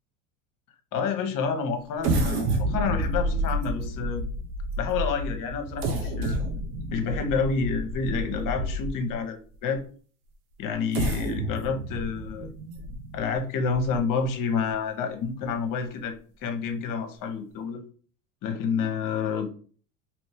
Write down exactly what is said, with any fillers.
اه يا باشا، اه انا مؤخرا مش مؤخرا، انا بحبها بصفه عامه، بس آه، بحاول اغير. يعني انا بصراحه مش مش بحب قوي في العاب الشوتينج على اللاب. يعني جربت آه، العاب كده مثلا بابجي، ما لا ممكن على الموبايل كده كام جيم كده مع اصحابي والجو ده. لكن اه